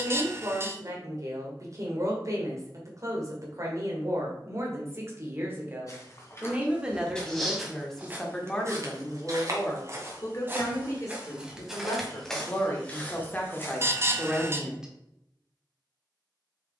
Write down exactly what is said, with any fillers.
Queen Florence Nightingale became world famous at the close of the Crimean War more than sixty years ago. The name of another English nurse who suffered martyrdom in the World War will go down into history with the luster of glory and self-sacrifice surrounding it.